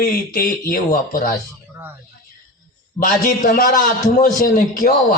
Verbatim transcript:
રીતે એ વપરાશે. બાજી તમારા હાથમાં છે ને કયો